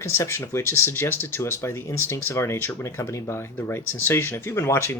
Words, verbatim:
conception of which is suggested to us by the instincts of our nature when accompanied by the right sensation. If you've been watching